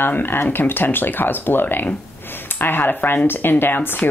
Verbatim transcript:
um, and can potentially cause bloating. I had a friend in dance who